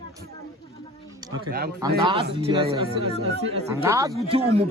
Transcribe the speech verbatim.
angazi angazi ukuthi